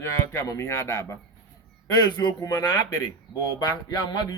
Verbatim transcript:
ya ka amamihe adaba eziokwu mana akpịrị bụ ụba ya mmadụ